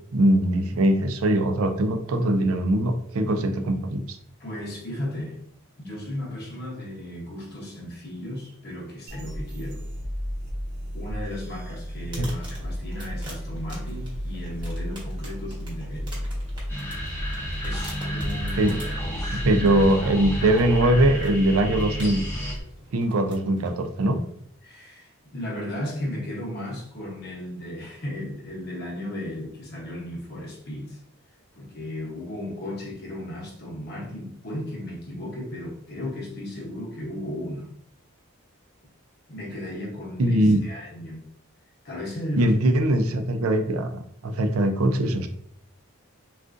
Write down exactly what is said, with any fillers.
Mm, y si me dices, oye, Gonzalo, tengo todo el dinero del mundo, ¿qué coche te comprarías? Pues fíjate, yo soy una persona de gustos sencillos, pero que sé lo que quiero. Una de las marcas que más me fascina es Aston Martin y el modelo concreto es un D B. Es un Pe- caos. Pero el D B nueve, el del año dos mil cinco a dos mil catorce, ¿no? La verdad es que me quedo más con el, de, el, el del año del que salió el Need for Speed, porque hubo un coche que era un Aston Martin, puede que me equivoque, pero creo que estoy seguro que hubo uno. Me quedaría con ese Y, año. Tal vez en el y dos. entiendes acerca de, acerca de coches.